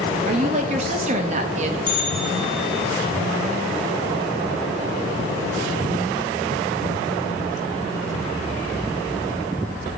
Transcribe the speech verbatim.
Are you like your sister in that, kid?